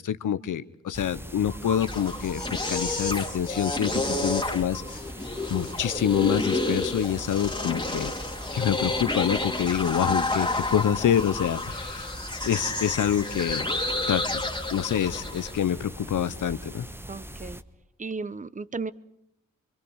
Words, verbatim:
Estoy como que, o sea, no puedo como que focalizar mi atención, siento que estoy mucho más muchísimo más disperso y es algo como que que me preocupa, ¿no? Porque digo: "Guau, ¿qué qué puedo hacer?". O sea, es es algo que tra no sé, es es que me preocupa bastante, ¿no? Okey. Y, mm, también